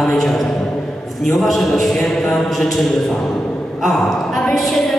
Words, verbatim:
Panie Dziadku, w dniu Waszego święta życzymy Wam a. abyście